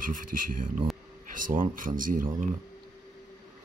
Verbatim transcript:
شفت اشي هنا حصان خنزير هذا لا